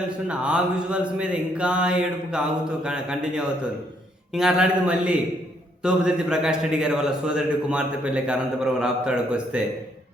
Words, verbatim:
ఆ విజువల్స్ మీద ఇంకా ఏడుపు ఆగుతూ కంటిన్యూ అవుతుంది. ఇంకా అట్లాంటిది మళ్ళీ తోపుదత్తి ప్రకాష్ రెడ్డి గారి వాళ్ళ సోదరుడి కుమార్తె పెళ్ళికి అనంతపురం రాప్తాడుకు వస్తే